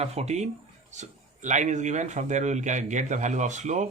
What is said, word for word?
fourteen. So line is given, from there we will get the value of slope.